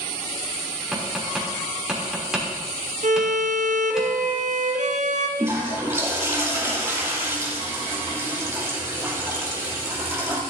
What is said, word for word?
(no speech)